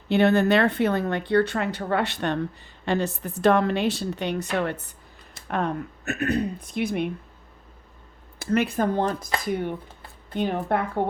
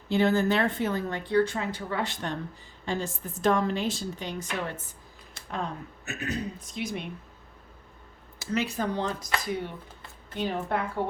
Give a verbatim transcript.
you know, and then they're feeling like you're trying to rush them, and it's this domination thing. So it's, um, excuse me, makes them want to, you know, back away.